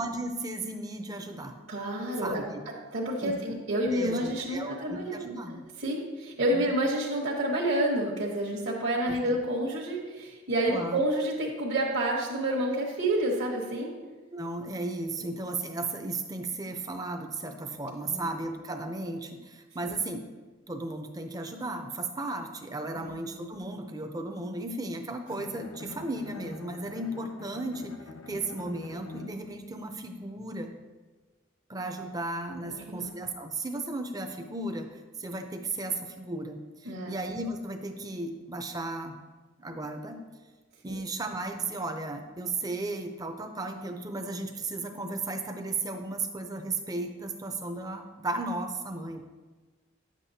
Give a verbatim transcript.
Pode se eximir de ajudar, Claro, sabe. a até porque, assim, eu e minha irmã a Veja, gente não é tá o que tem que trabalhando. ajudar. Sim, eu e minha irmã a gente não tá trabalhando, quer dizer, a gente se apoia na renda do cônjuge, e aí o Claro. cônjuge tem que cobrir a parte do meu irmão que é filho, sabe assim? Não, é isso. Então, assim, essa isso tem que ser falado de certa forma, Sim. sabe, educadamente, mas assim, todo mundo tem que ajudar, faz parte. Ela era mãe de todo mundo, criou todo mundo, enfim, aquela coisa de família mesmo, mas era importante ter esse momento e de repente ter uma figura pra ajudar nessa Sim. conciliação. Se você não tiver a figura, você vai ter que ser essa figura. E É. aí você vai ter que baixar a guarda Sim. e chamar e dizer: "Olha, eu sei, tal, tal, tal, entendo tudo, mas a gente precisa conversar e estabelecer algumas coisas a respeito da situação da da nossa mãe".